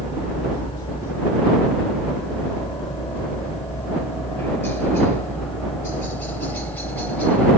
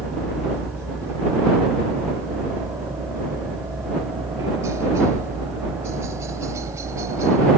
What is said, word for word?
(no speech)